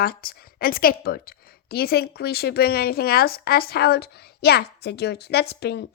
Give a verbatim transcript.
art, and skateboard. Do you think we should bring anything else? Asked Harold. Yeah, said George. Let's bring